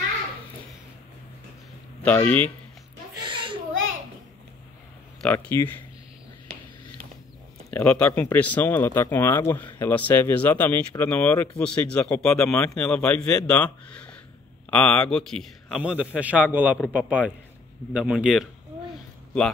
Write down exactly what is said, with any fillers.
Tá aí. Tá aqui. Ela tá com pressão, ela tá com água. Ela serve exatamente para na hora que você desacoplar da máquina, ela vai vedar a água aqui. Amanda, fecha a água lá pro papai da mangueira. Lá.